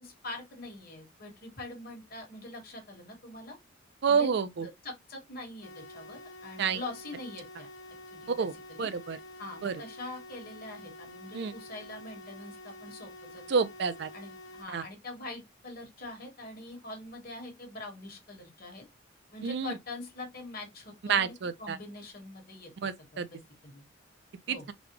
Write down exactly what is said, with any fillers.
Spark नाहीये, पेट्रिफाईड म्हणता म्हणजे लक्षात आलं ना तुम्हाला? हो, म्हणजे हो, च हो. चकचक नाहीये त्याच्यावर आणि नाही. ग्लॉसी नाहीयेत अच्छा. त्या ॲक्चुअली हो. बेसिकली. बरोबर, हां, मग बरं. तशा केलेल्या आहेत आम्ही म्हणजे हं. पुसायला मेंटेनन्सला पण सोपं जातं सोप्या आणि जातील. हां हां. आणि त्या व्हाईट कलरच्या आहेत आणि हॉलमध्ये आहे ते ब्राउनिश कलरच्या आहेत. म्हणजे हं. कर्टन्सला ते मॅच होतं आणि मॅच ते होतात. कॉम्बिनेशनमध्ये येतं मस्त सगळं दिसतं. बेसिकली. किती हो. छान!